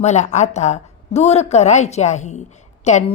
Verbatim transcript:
मला आता दूर करायचे आहे. त्यांनी